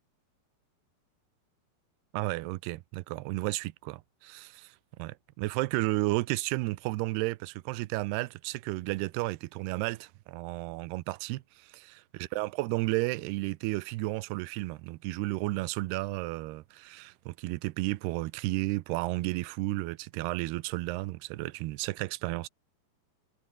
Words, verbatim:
Ah ouais, ok, d'accord. Une vraie suite, quoi. Ouais. Mais il faudrait que je re-questionne mon prof d'anglais, parce que quand j'étais à Malte, tu sais que Gladiator a été tourné à Malte, en, en grande partie. J'avais un prof d'anglais et il a été euh, figurant sur le film. Donc il jouait le rôle d'un soldat. euh, donc il était payé pour euh, crier, pour haranguer les foules, et cetera. Les autres soldats. Donc ça doit être une sacrée expérience.